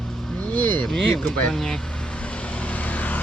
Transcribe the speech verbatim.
นี่นี่คือไป